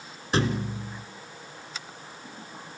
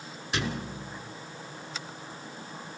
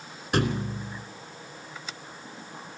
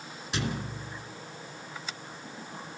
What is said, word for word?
(no speech)